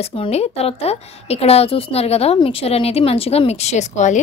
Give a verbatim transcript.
వేసుకోండి. తర్వాత ఇక్కడ చూస్తున్నారు కదా మిక్చర్ అనేది మంచిగా మిక్స్ చేసుకోవాలి.